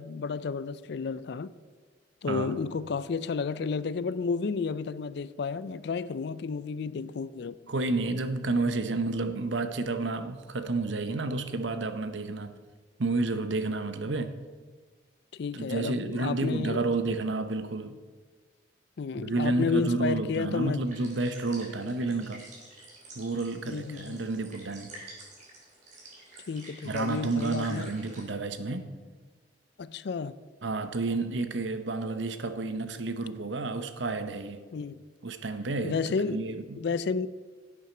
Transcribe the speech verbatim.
बड़ा ज़बरदस्त ट्रेलर था। तो मेरे को हाँ, काफ़ी अच्छा लगा ट्रेलर देखे, बट मूवी नहीं अभी तक मैं देख पाया। मैं ट्राई करूँगा कि मूवी भी देखूँ फिर। कोई नहीं, जब कन्वर्सेशन मतलब बातचीत अपना खत्म हो जाएगी ना, तो उसके बाद अपना देखना, मूवी जरूर देखना मतलब है। ठीक तो है यार, जैसे अब रणदीप आपने हुड्डा का रोल देखना आप बिल्कुल, हम्म, विलन आपने का भी जो रोल इंस्पायर होता किया है तो ना, मैं मतलब जो बेस्ट रोल होता है ना विलन का, वो रोल कर हम्म, रखा हम्म, है रणदीप हुड्डा ने। ठीक है ठीक है, राणा मैं तुंगा मतलब नाम है आपने, रणदीप हुड्डा का इसमें। अच्छा, हाँ, तो ये एक बांग्लादेश का कोई नक्सली ग्रुप होगा, उसका ऐड है ये हम्म, उस टाइम पे। वैसे तो ये, वैसे